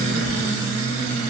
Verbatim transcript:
(no speech)